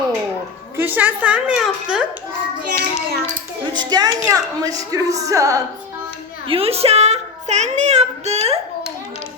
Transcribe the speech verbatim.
Oo. Gülşen sen ne yaptın? Üçgen yaptım. Üçgen yapmış Gülşen. Yuşa sen ne yaptın?